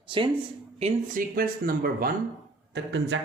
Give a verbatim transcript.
Since in sequence number one, the conjecture